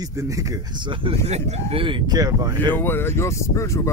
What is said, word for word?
He's the nigga, so they didn't care about him. You know what? You're spiritual about